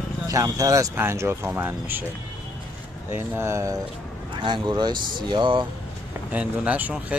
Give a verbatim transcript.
کمتر از پنجاه تومن میشه. این انگورای سیاه هندونه‌شون خیلی